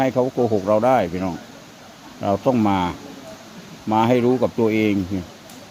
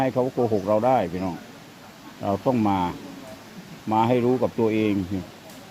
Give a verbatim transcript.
ให้เขาโกหกเราได้พี่น้องเราต้องมามาให้รู้กับตัวเอง